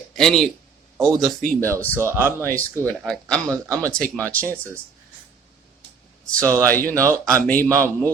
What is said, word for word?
any older female. So I'm like, screw it. I, I'm gonna I'm gonna take my chances. So like, you know, I made my move.